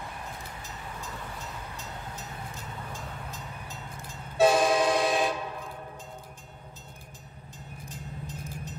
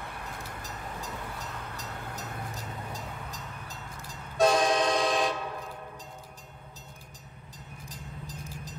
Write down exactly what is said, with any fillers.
(no speech)